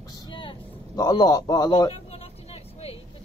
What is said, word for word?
Yes. Not a lot, but I like...